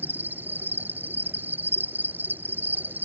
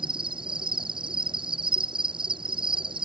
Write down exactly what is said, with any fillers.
(no speech)